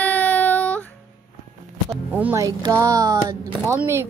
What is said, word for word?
Oh my god, mommy